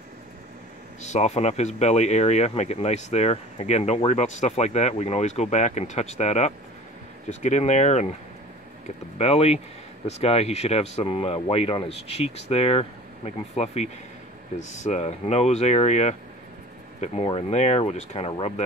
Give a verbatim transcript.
Soften up his belly area, make it nice there. Again, don't worry about stuff like that. We can always go back and touch that up. Just get in there and get the belly. This guy, he should have some uh, white on his cheeks there. Make him fluffy. His uh, nose area, a bit more in there. We'll just kind of rub that